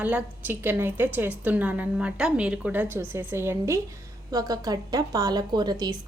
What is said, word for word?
Palak chicken అయితే చేస్తున్నానన్నమాట. మీరు కూడా చూసేసేయండి. ఒక కట్ట పాలకూర తీసుకు